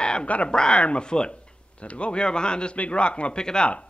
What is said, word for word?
I've got a briar in my foot. So to go over here behind this big rock and I'll pick it out.